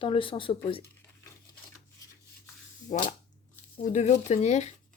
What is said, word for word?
dans le sens opposé. Voilà. Vous devez obtenir